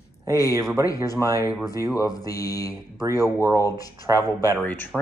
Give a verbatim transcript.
Hey everybody, here's my review of the Brio World Travel Battery Trim.